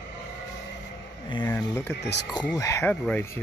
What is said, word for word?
And look at this cool hat right here.